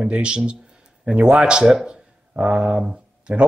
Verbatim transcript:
recommendations, and you watched it. Um, and hope